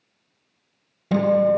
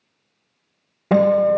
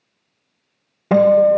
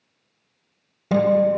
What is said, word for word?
(no speech)